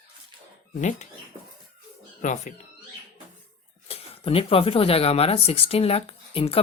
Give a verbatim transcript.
Net profit. तो net profit हो जाएगा हमारा सिक्सटीन लाख, इनकम